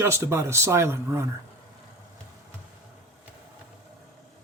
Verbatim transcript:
just about a silent runner.